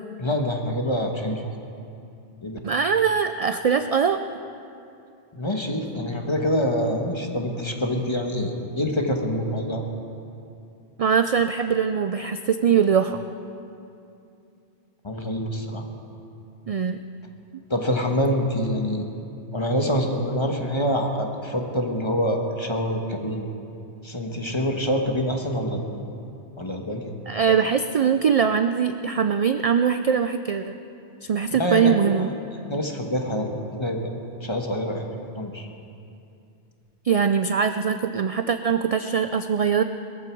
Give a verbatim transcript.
لا ده احنا كده تشينجز. ايه ده؟ ما اختلاف آراء. ماشي يعني احنا كده كده. ماشي، طب انت طب انت يعني ايه الفكره في الموضوع ده؟ ما اعرفش، انا بحب اللون بيحسسني بالراحة. حاجه غريبه الصراحه. امم. طب في الحمام انت يعني، وانا لسه انا عارف ان هي بتفضل اللي هو الشاور الكابين، بس انت الشاور الشاور الكابين احسن ولا ال... ولا البانيو؟ أه بحس ممكن لو عندي حمامين اعمل واحد كده واحد كده، عشان بحس لا البانيو يعني مهم. احنا لسه في بدايه حياتنا كده، يبقى شقه صغيره يعني ما تفهمش. يعني مش عارفة، اصلا كنت لما حتى لما كنت عايشة في شقة صغيرة